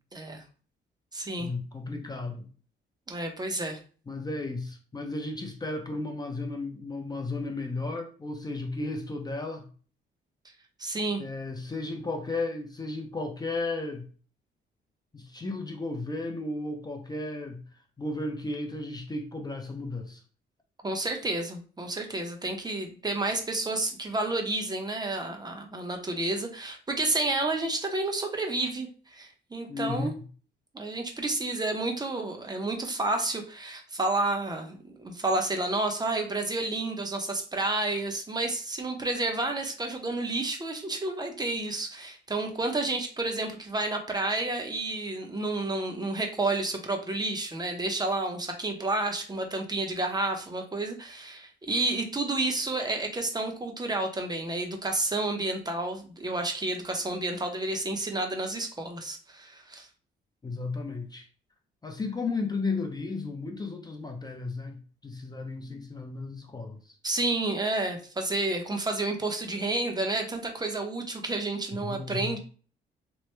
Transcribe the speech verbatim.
É, sim. Complicado. É, pois é. Mas é isso. Mas a gente espera por uma Amazônia, uma Amazônia melhor, ou seja, o que restou dela, Sim, é, seja em qualquer, seja em qualquer estilo de governo ou qualquer governo que entra, a gente tem que cobrar essa mudança. com certeza, com certeza. Tem que ter mais pessoas que valorizem, né, a, a a natureza, porque sem ela a gente também não sobrevive. Então, Uhum. a gente precisa. É muito, é muito fácil falar, falar, sei lá, nossa, ai, o Brasil é lindo, as nossas praias, mas se não preservar, né, se ficar jogando lixo, a gente não vai ter isso. Então, quanta gente, por exemplo, que vai na praia e não, não, não recolhe o seu próprio lixo, né? Deixa lá um saquinho plástico, uma tampinha de garrafa, uma coisa. E, e tudo isso é, é questão cultural também, né? Educação ambiental, eu acho que educação ambiental deveria ser ensinada nas escolas. Exatamente. Assim como o empreendedorismo, muitas outras matérias, né, precisariam ser ensinadas nas escolas. Sim, é, fazer, como fazer o imposto de renda, né? Tanta coisa útil que a gente não aprende.